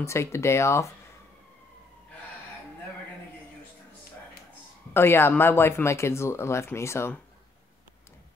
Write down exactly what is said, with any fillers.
take the day off. I'm never gonna get used to the silence. Oh yeah, my wife and my kids left me, so